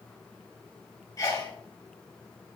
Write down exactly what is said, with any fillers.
(no speech)